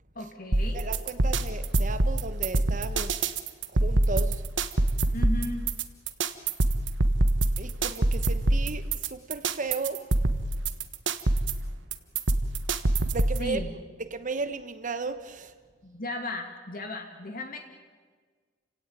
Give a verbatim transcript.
Ok. De las cuentas de, de Apple donde estábamos juntos. Uh-huh. Y como que sentí súper feo de que, sí. me, de que me haya eliminado. Ya va, ya va. Déjame